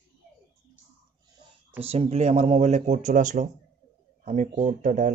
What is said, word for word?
তো সিম্পলি আমার মোবাইলে কোড চলে আসলো, আমি কোডটা ডায়াল